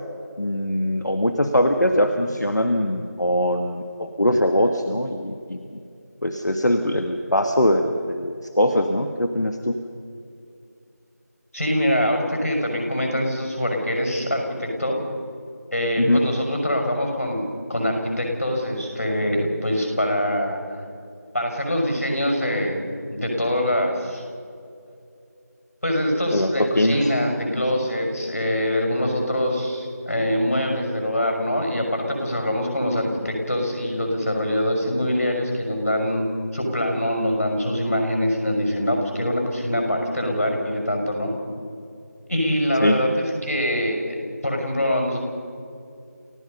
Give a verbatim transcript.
mm, o muchas fábricas ya funcionan con, con puros robots, ¿no? Y, y, pues es el, el paso de, de las cosas, ¿no? ¿Qué opinas tú? Sí, mira, ahorita que también comentas eso sobre que eres arquitecto, eh, pues Ujú. nosotros trabajamos con, con arquitectos, este, pues para, para hacer los diseños de, de todas las, pues de De estos las de cortinas. cocina, de closets, eh, de algunos otros eh, muebles del hogar, ¿no? Y aparte, pues hablamos con los arquitectos y los desarrolladores inmobiliarios que nos dan su plano, nos dan sus imágenes y nos dicen, no, pues quiero una cocina para este lugar y mide tanto, ¿no? Y la Sí. verdad es que, por ejemplo,